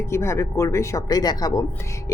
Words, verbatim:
কিভাবে করবে সবটাই দেখাবো।